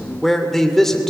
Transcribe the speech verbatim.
where they visit